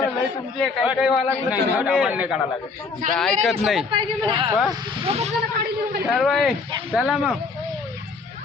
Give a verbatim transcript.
ऐकत नाही चला मग.